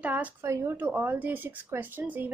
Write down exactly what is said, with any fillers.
task for you to all these six questions even